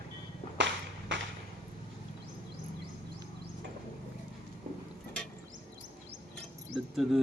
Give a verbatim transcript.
அடுத்தது